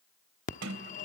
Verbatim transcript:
(no speech)